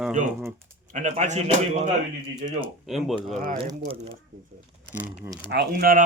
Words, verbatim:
જો અને પાછી નવી મંગાવી લીધી છે જો એમ્બોઝ વાળું એમ્બોઝ વસ્તુ છે આ ઉનાળા